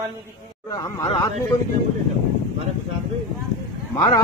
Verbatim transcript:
हम हाथ में को नहीं मारा